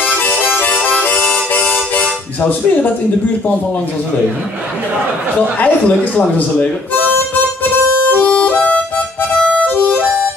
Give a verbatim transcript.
Ik zou zweren dat het in de buurt kwam van Lang Zal Ze Leven. Terwijl eigenlijk is het Lang Zal Ze Leven